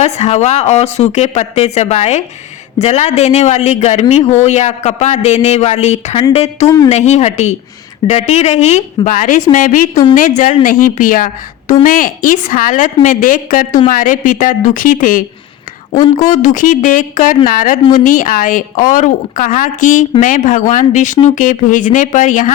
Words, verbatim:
बस हवा और सूखे पत्ते चबाए। जला देने वाली गर्मी हो या कपा देने वाली ठंड, तुम नहीं हटी, डटी रही। बारिश में भी तुमने जल नहीं पिया। तुम्हें इस हालत में देखकर तुम्हारे पिता दुखी थे। उनको दुखी देखकर नारद मुनि आए और कहा कि मैं भगवान विष्णु के भेजने पर यहाँ